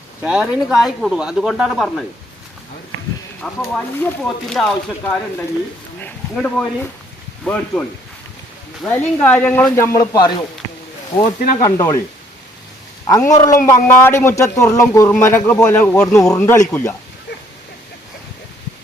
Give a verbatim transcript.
കയറിന് കായ് കൂടും, അതുകൊണ്ടാണ് പറഞ്ഞത്. അപ്പോൾ വലിയ പോത്തിൻ്റെ ആവശ്യക്കാരുണ്ടെങ്കിൽ ഇങ്ങോട്ട് പോയി മേടിച്ചോളി. വിലയും കാര്യങ്ങളും നമ്മൾ പറയും. പോത്തിനെ കണ്ടോളി. അങ്ങുരുളും മങ്ങാടി മുറ്റത്തുരുളും കുറുമരക്ക് പോലെ ഒന്ന് ഉരുണ്ടളിക്കില്ല.